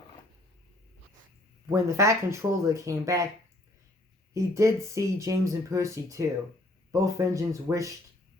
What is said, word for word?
when the Fat Controller came back, he did see James and Percy too. Both engines wished